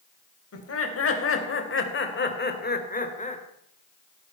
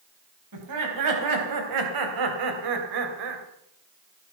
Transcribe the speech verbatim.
(no speech)